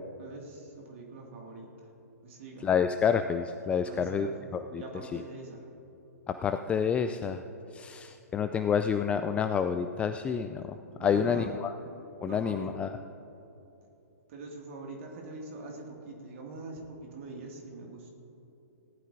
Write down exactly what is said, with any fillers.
¿Cuál es su película favorita? Pues La de dígame. Scarface, la de Scarface es mi Scarface. Y favorita, aparte sí. de esa. Aparte de esa, que no tengo así una, una favorita así, no. Hay una No, animada, una animada. pero su favorita que haya visto hace poquito. Digamos, hace poquito me vi esa y me gustó.